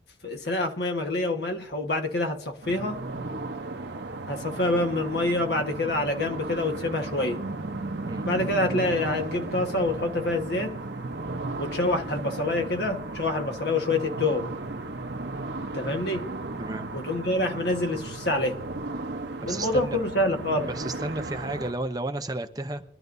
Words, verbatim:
ف- سلقها في ميه مغليه وملح، وبعد كده هتصفيها. هتصفيها بقى من الميه بعد كده على جنب كده وتسيبها شويه. بعد كده هتلاقي هتجيب طاسه وتحط فيها الزيت، وتشوح البصلايه كده، تشوح البصلايه وشويه التوم. انت فاهمني؟ تمام. وتقوم جاي رايح منزل السوسيس عليها. بس الموضوع استنى كله سهل خالص. بس استنى في حاجة، لو لو انا سلقتها